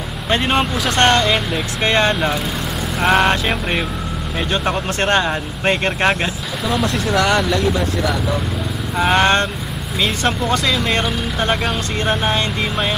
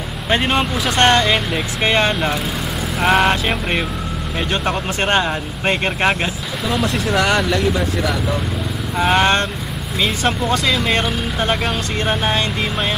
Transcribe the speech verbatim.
Pwede naman po siya sa N D X, kaya lang, ah, uh, syempre, medyo takot masiraan, breaker kagad. Ba't naman masisiraan? Lagi ba nasiraan to? Ah, uh, minsan po kasi mayroon talagang sira na hindi may